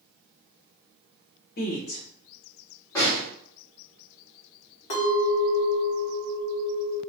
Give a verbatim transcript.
beat.